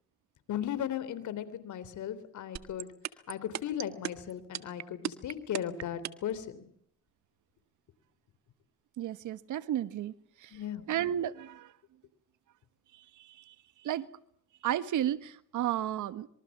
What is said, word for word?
Only when I'm in connect with myself, I could I could feel like myself and I could just take care of that person. Yes, yes, definitely. Yeah. And like I feel um